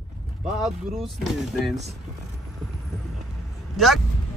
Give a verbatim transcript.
Bad grüß nicht, Dance. Ja.